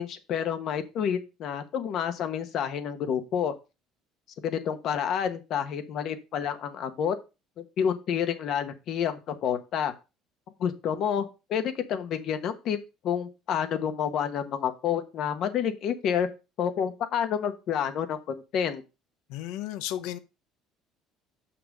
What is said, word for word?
pero may tweet na tugma sa mensahe ng grupo. Sa ganitong paraan, kahit maliit pa lang ang abot, unti-unti ring lalaki ang suporta. Kung gusto mo, pwede kitang bigyan ng tip kung paano gumawa ng mga post na madaling i-share o kung paano magplano ng content. Hmm, so gan